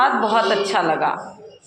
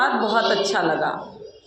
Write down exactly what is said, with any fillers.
बहुत अच्छा लगा।